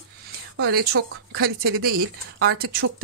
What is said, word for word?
Öyle çok kaliteli değil. Artık çok